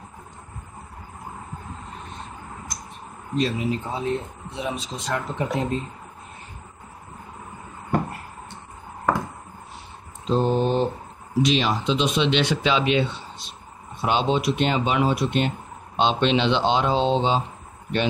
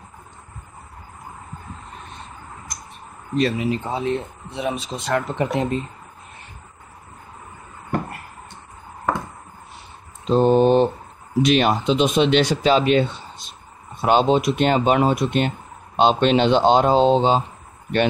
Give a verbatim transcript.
ये हमने निकाल लिया। ज़रा हम इसको साइड पर करते हैं अभी। तो जी हाँ, तो दोस्तों देख सकते हैं आप ये ख़राब हो चुके हैं, बर्न हो चुके हैं। आपको ये नज़र आ रहा होगा। जो